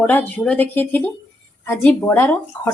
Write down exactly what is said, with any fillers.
ବଡ଼ା ଝୋଳ ଦେଖେଇଥିଲି। ଆଜି ବଡ଼ାର